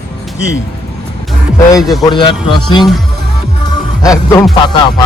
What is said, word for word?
কি এই যে গড়িয়াহাট ক্রসিং একদম ফাঁকা।